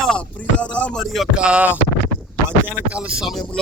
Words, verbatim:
ప్రియులారా, మరి యొక్క మధ్యాహ్న కాల సమయంలో